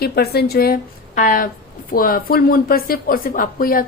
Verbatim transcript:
की पर्सन जो है फुल मून पर सिर्फ और सिर्फ आपको याद